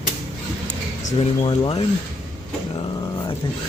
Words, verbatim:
Is there any more lime? Uh, I think